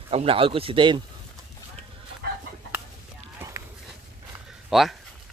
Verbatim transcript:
ông nội của Stin. Ủa